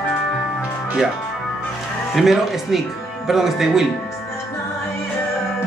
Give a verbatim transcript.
Ya. Primero Sneak. Perdón, este Will.